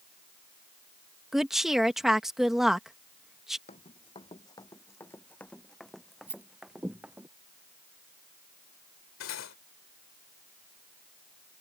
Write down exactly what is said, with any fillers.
Good cheer attracts good luck. Ch-